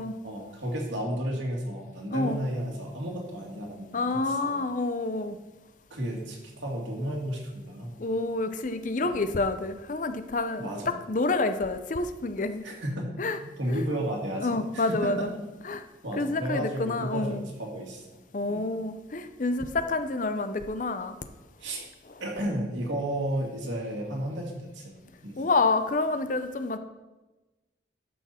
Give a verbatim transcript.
어, 거기서 나온 노래 중에서 난데모나이아에서 아무것도 아니라고 아, 어. 그게 기타가 너무 해보고 싶은 거야. 오, 역시 이렇게 이런 게 있어야 돼. 항상 기타는 맞아. 딱 노래가 있어야 치고 싶은 게. 동기부여가 안 돼야지. 어, 맞아, 맞아. 그래서 시작하게 됐구나. 어. 연습하고 있어. 오, 연습 시작한 지는 얼마 안 됐구나. 이거 이제 한 한 달쯤 됐지. 우와, 그러면 그래도 좀 막